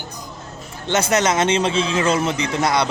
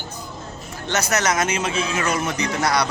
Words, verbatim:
Last na lang, ano yung magiging role mo dito na